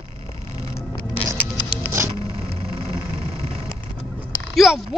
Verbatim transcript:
You have one.